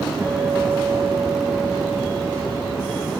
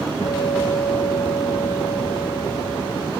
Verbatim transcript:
(no speech)